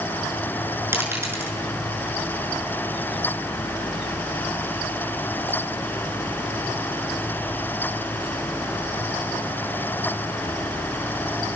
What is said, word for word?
(no speech)